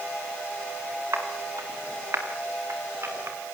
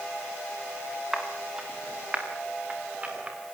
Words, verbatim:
(no speech)